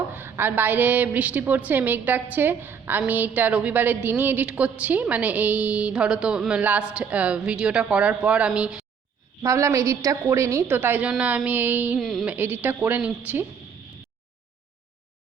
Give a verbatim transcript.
আর বাইরে বৃষ্টি পড়ছে, মেঘ ডাকছে। আমি এইটা রবিবারের দিনই এডিট করছি, মানে এই ধরো তো লাস্ট ভিডিওটা করার পর আমি ভাবলাম এডিটটা করে নিই, তো তাই জন্য আমি এই এডিটটা করে নিচ্ছি।